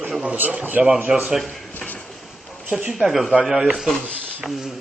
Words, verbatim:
Ja mam wniosek przeciwnego zdania. Jestem z